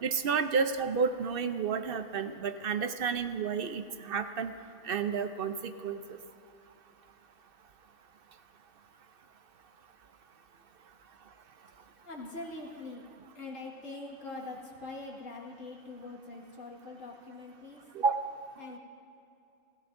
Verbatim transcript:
It's not just about knowing what happened, but understanding why it's happened and the consequences. Absolutely. And I think uh, that's why I gravitate towards historical documentaries and